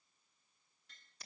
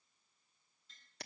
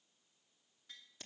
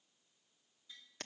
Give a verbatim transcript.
(no speech)